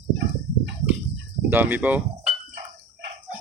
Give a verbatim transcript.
Dami pa oh.